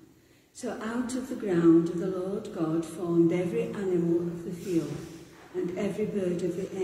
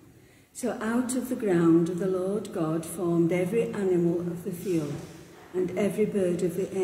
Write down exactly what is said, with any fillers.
So out of the ground the Lord God formed every animal of the field, and every bird of the air,